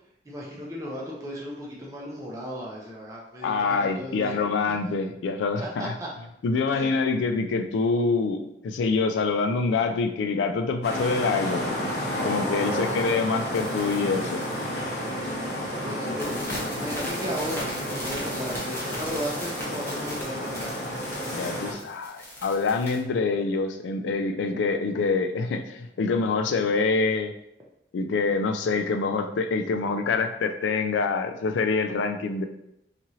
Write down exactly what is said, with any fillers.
Imagino que el novato puede ser un poquito malhumorado a veces, ¿verdad? Medio Ay, y tajantoso. arrogante, y arrogante. ¿Tú te imaginas de que, de que tú, qué sé yo, saludando a un gato y que el gato te pase de largo? Como que él se cree más que tú y eso. Pero imagínate que ahora, no sé, o sea, si estás saludando, ¿cómo va a ser con el teléfono en la mano? Ya tú sabes. Hablan entre ellos, en- el, el que, el que, el que mejor se ve, el que, no sé, el que mejor, te- el que mejor carácter tenga, ese sería el ranking